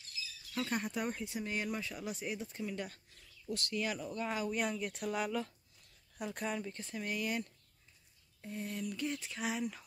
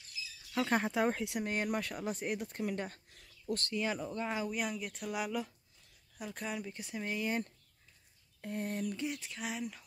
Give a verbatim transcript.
halkan xataa waxay sameeyeen maasha Allah si ay dadka mindha u siiyaan oo uga caawiyaan geed talaalo halkan bay ka sameeyeen een geedkan